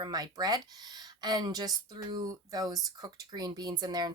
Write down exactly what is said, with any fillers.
from my bread, and just threw those cooked green beans in there and